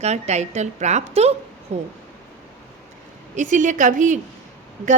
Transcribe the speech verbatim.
का टाइटल प्राप्त हो। इसीलिए कभी